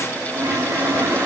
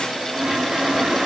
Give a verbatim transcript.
(no speech)